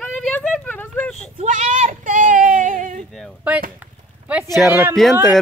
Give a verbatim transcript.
No debía ser, pero suerte. ¡Suerte! Pues, pues si se arrepiente,